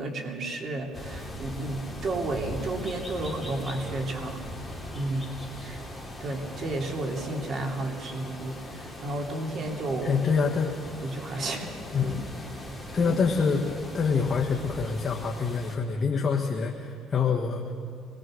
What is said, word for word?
城市，嗯嗯，周围周边都有很多滑雪场，嗯，对，这也是我的兴趣爱好之一。然后冬天就哎对呀、啊，但不去滑雪。嗯，对啊，但是但是你滑雪不可能像滑冰一样，你说你拎双鞋，然后